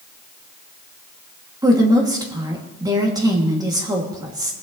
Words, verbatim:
For the most part, their attainment is hopeless.